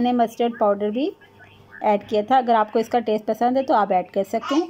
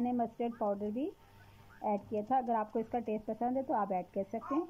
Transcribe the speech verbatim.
मैंने mustard powder भी add किया था। अगर आपको इसका टेस्ट पसंद है तो आप ऐड कर सकते हैं।